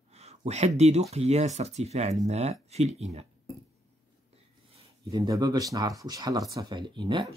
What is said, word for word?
أحدد قياس ارتفاع الماء في الإناء. إذا دابا باش نعرفو شحال ارتفع الإناء